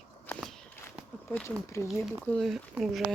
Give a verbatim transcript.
А потім приїду, коли вже